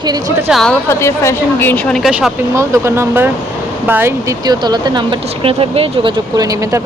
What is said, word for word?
খেয়ে দিচ্ছি হচ্ছে আল Fatiha fashion green Sonica shopping mall, দোকান নম্বর বাইশ, দ্বিতীয় তলাতে। নাম্বারটা স্ক্রিনে থাকবে, যোগাযোগ করে নেবেন।